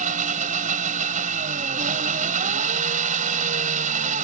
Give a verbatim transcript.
(no speech)